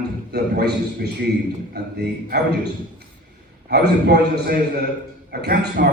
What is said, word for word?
the prices received and the averages. I was employed, as I say, as a accounts market.